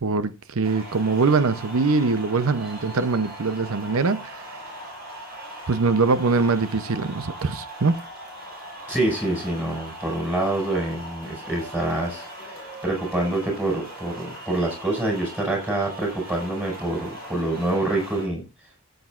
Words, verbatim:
porque como vuelvan a subir y lo vuelvan a intentar manipular de esa manera, pues nos lo va a poner más difícil a nosotros, ¿no? Sí, sí, sí, no. Por un lado eh, estarás preocupándote por, por, por las cosas y yo estaré acá preocupándome por, por los nuevos ricos y,